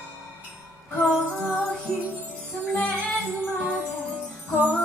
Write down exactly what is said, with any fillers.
ขอให้สำเร็จมา